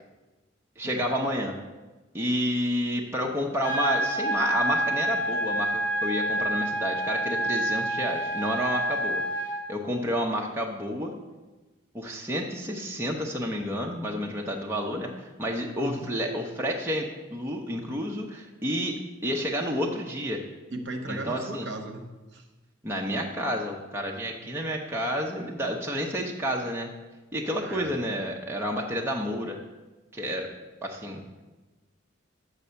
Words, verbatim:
chegava amanhã. E pra eu comprar uma... Sem mar... A marca nem era boa, a marca que eu ia comprar na minha cidade. O cara queria trezentos reais. Não era uma marca boa. Eu comprei uma marca boa por cento e sessenta, se eu não me engano. Mais ou menos metade do valor, né? Mas o, fle... o frete já é incluso e ia chegar no outro dia. E pra entregar então, na sua assim, casa, né? Na minha casa. O cara vinha aqui na minha casa e me dá... Eu não precisava nem sair de casa, né? E aquela coisa, né? Era uma bateria da Moura. Que é, assim...